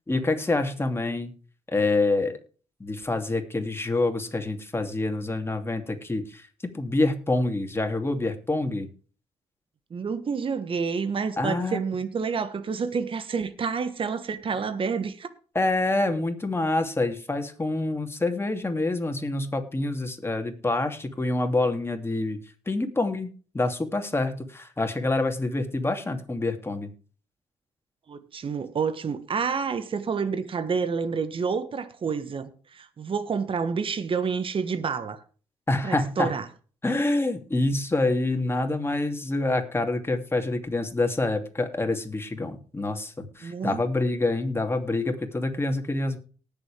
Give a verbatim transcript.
E o que é que você acha também é, de fazer aqueles jogos que a gente fazia nos anos noventa que, tipo beer pong, já jogou beer pong? Nunca joguei, mas pode ser Ah, muito legal, porque a pessoa tem que acertar e se ela acertar, ela bebe. é, muito massa. E faz com cerveja mesmo, assim, nos copinhos eh, de plástico e uma bolinha de ping-pong. Dá super certo. Acho que a galera vai se divertir bastante com beer pong. Ótimo, ótimo. Ah, e você falou em brincadeira, lembrei de outra coisa. Vou comprar um bexigão e encher de bala pra estourar. Isso aí, nada mais a cara do que a festa de criança dessa época era esse bexigão. Nossa, dava Não, briga, hein? Dava briga, porque toda criança queria